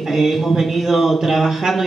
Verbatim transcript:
Eh, hemos venido trabajando